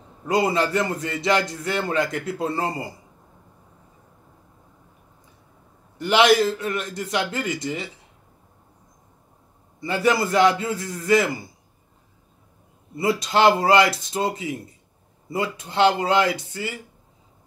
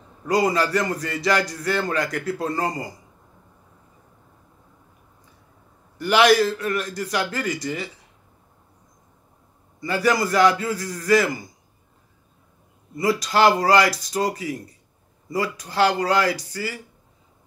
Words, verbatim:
Law na them they judge them like a people normal. Like disability, na them they abuse them. Not have right stalking, not have right see